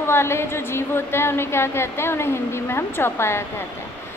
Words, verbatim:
वाले जो जीव होते हैं उन्हें क्या कहते हैं? उन्हें हिंदी में हम चौपाया कहते हैं।